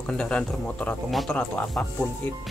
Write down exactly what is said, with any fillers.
kendaraan bermotor atau motor atau apapun itu